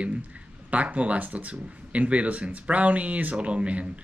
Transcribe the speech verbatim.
backen wir was dazu. Entweder sind es Brownies oder wir haben